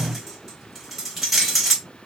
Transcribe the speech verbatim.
(no speech)